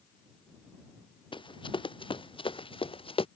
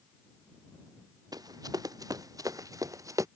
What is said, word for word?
(no speech)